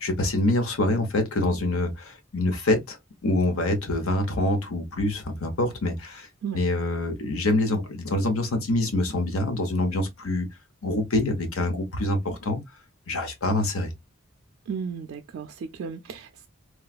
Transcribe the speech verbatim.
Je vais passer une meilleure soirée en fait que dans une, une fête où on va être vingt, trente ou plus, enfin peu importe, mais Ouais. mais heu, j'aime les am dans les ambiances intimistes, je me sens bien, dans une ambiance plus groupée avec un groupe plus important, j'arrive pas à m'insérer. Mmh, d'accord, c'est que